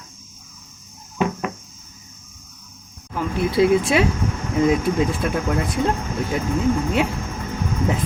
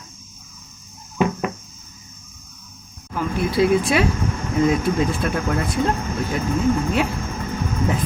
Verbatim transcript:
Complete হয়ে গেছে। একটু বেরেস্তাটা করা ছিল, ওইটা দিয়ে নামিয়ে ব্যাস